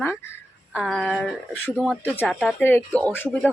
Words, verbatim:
না, আর শুধুমাত্র যাতায়াতের একটু অসুবিধা